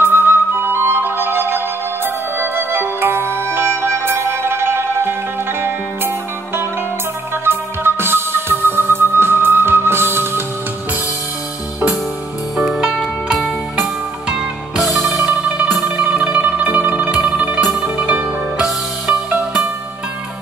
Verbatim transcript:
(no speech)